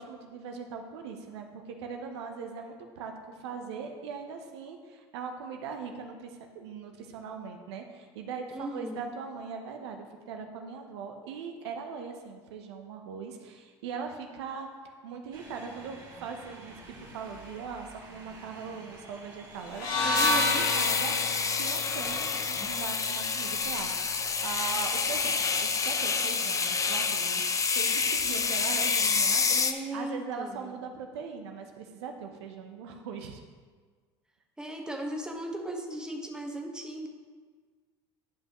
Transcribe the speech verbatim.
muito de vegetal por isso, né? Porque, querendo ou não, às vezes é muito prático fazer e ainda assim é uma comida rica nutrici nutricionalmente, né? E daí tu falou isso da tua mãe, é verdade. Eu fui criada com a minha avó e era lei, assim, feijão, um arroz. E ela fica muito irritada quando eu faço isso que tu falou, que ah, só com macarrão, só vegetal. Ela fica irritada que não tem uma comida, sei lá. Ah, o feijão, o feijão, o arroz, tem que seguir aquela regra. Às vezes ela só muda a proteína, mas precisa ter o feijão e o arroz. É, então, mas isso é muita coisa de gente mais antiga.